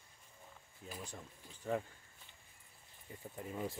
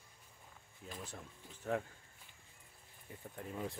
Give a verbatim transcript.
Y vamos a mostrar esta tarima.